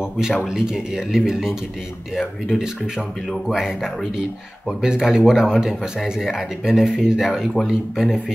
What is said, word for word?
which I will link in, leave a link in the, the video description below. Go ahead and read it. But basically what I want to emphasize here are the benefits. There are equally benefits